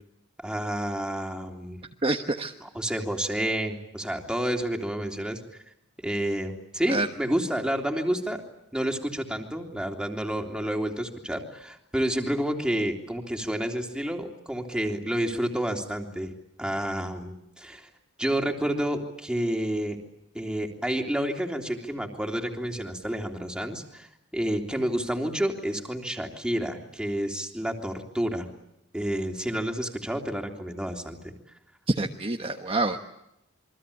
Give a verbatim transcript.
a José José, o sea, todo eso que tú me mencionas. Eh, sí, Claro. me gusta, la verdad me gusta, no lo escucho tanto, la verdad no lo, no lo he vuelto a escuchar, pero siempre como que, como que suena ese estilo, como que lo disfruto bastante. Ah, yo recuerdo que eh, hay la única canción que me acuerdo, ya que mencionaste a Alejandro Sanz, eh, que me gusta mucho es con Shakira, que es La Tortura. Eh, si no la has escuchado, te la recomiendo bastante. Shakira, wow.